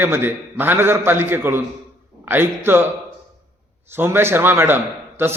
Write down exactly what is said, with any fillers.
मध्ये महानगरपालिकेकडून आयुक्त सौम्या शर्मा मॅडम तसं